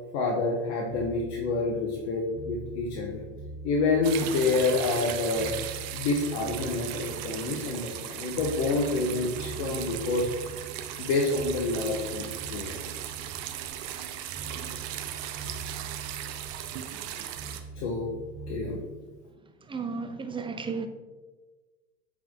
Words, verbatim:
father have the mutual respect with each other. Even there are uh, disagreements or misunderstandings, the bond remains strong because based on the love and care. So carry on. Uh, exactly.